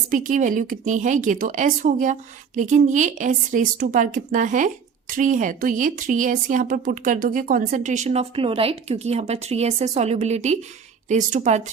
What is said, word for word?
S P की value कितनी है, ये तो एस हो गया, लेकिन ये एस रेस टू पावर कितना है, थ्री है, तो ये थ्री एस यहाँ पर पुट कर दोगे कॉन्सेंट्रेशन ऑफ क्लोराइड, क्योंकि यहाँ पर थ्री एस है सॉल्युबिलिटी, रेस टू पावर